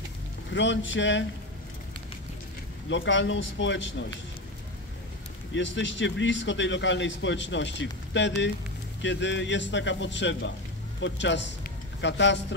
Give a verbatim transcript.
chrońcie lokalną społeczność. Jesteście blisko tej lokalnej społeczności wtedy, kiedy jest taka potrzeba. Podczas katastrof,